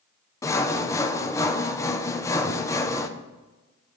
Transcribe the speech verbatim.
(no speech)